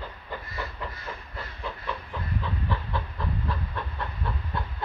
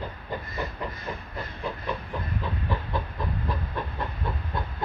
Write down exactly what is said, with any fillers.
(no speech)